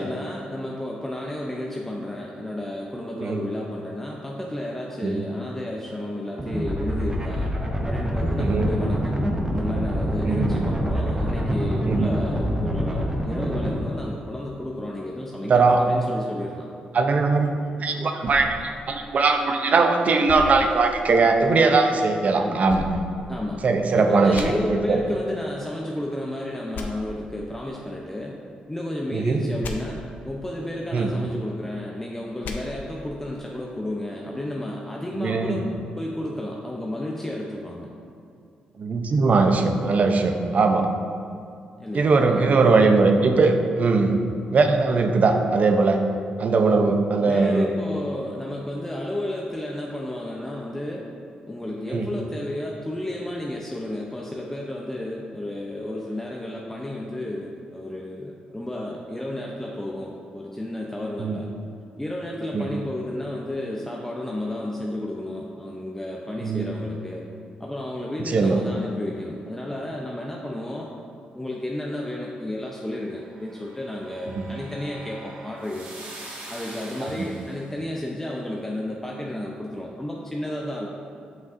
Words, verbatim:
என்னன்னா, நம்ம இப்போ இப்போ நானே ஒரு நிகழ்ச்சி பண்றேன். என்னோட குடும்பத்தில ஒரு ம். விழா பண்றேன்னா, பக்கத்தில யாராச்சு ம். அனாதை ஆசிரமம் இல்லாட்டி விடுதி இருக்கா? அப்படின்னு பார்த்து நம்ம ம்ஹ்ம். போய் வணங்குவோம். இந்த மாரி நாங்க வந்து நிகழ்ச்சி பண்றோம். அன்னைக்கு உள்ள ம்ஹ்ம். ஒரு இரவு வேளை உணவு நாங்க கொண்டாந்து குடுக்குறோம். நீங்க எதுவும் சமைக்க வேண்டாம் அப்படின்னு சொல்லி சொல்லிர்லாம். உங்களால முடிஞ்சதுனா ஊத்தி இன்னொரு நாளைக்கு வாங்கிக்கங்க. இப்படி ஏதாவது செய்யலாம். ஆமா. ஆமா. சரி, அப்போ சிறப்பான அந்த விஷயம். இருநூறு இப்போ பேருக்கு வந்து நான் சமைச்சு குடுக்குற மாரி நம்ம அவங்களுக்கு ப்ராமிஸ் பண்ணிட்டு, இன்னும் கொஞ்சம் ம்ஹ்ம். மீறிருச்சு அப்படின்னா, முப்பது பேருக்கா நான் ம். சமைச்சு குடுக்குறேன். நீங்க உங்களுக்கு வேற யாருக்கும் குடுக்கணும்னு நெனச்சா கூட குடுங்க. அப்படின்னு நம்ம அதிகமா கூட ம். போய் குடுக்கலாம். அவங்க மகிழ்ச்சியா எடுத்துப்பாங்க. நிச்சயமான விஷயம். நல்ல விஷயம். ஆமா. இது இல்லைங்களா? ஒரு இது ஒரு வழிமுறை. இப்ப ம். வேற ஏதாவது இருக்குதா? அதேபோல அந்த உணவு அந்த வேற இது. இப்போ நமக்கு வந்து அலுவலகத்தில என்ன பண்ணுவாங்கன்னா வந்து, உங்களுக்கு ம். எவ்வளோ தேவையோ துல்லியமா நீங்க சொல்லுங்க. இப்போ சில பேர் வந்து ஒரு ஒரு சில நேரங்கள்ல பணி வந்து ஒரு ரொம்ப இரவு நேரத்தில போகும். ஒரு சின்ன தவறுனால. ம். இரவு நேரத்தில பணி ம். போகுதுன்னா வந்து சாப்பாடும் நம்ம தான் வந்து செஞ்சு குடுக்கணும். அங்க பணி ம். செய்றவங்களுக்கு. அப்புறம் அவங்கள வீட்டுக்கு நிச்சயமா. நம்ம தான் அனுப்பி வைக்கணும். அதனால நம்ம என்ன பண்ணுவோம், உங்களுக்கு என்னென்ன வேணும்? நீங்க எல்லாம் சொல்லிருங்க. அப்படின்னு சொல்லிட்டு நாங்க ம். தனித்தனியா கேட்போம். ஆர்டர் எடுத்து. அதுக்கு அது மாரி ஆமா. தனித்தனியா செஞ்சு அவங்களுக்கு அந்தந்த பாக்கெட்ட நாங்க குடுத்துருவோம். ரொம்ப சின்னதா தான் இருக்கும்.